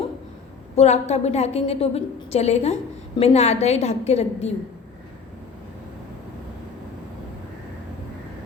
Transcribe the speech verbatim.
पूरा का भी ढकेंगे तो भी चलेगा। मैंने आधा ही ढक के रख दी हूँ।